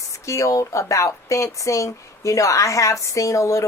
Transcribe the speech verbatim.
skilled about fencing. You know, I have seen a little